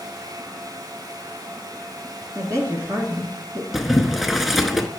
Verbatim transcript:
I beg your pardon.